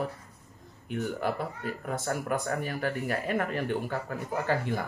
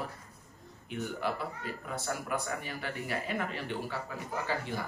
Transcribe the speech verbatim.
il, apa perasaan-perasaan yang tadi nggak enak yang diungkapkan itu akan hilang.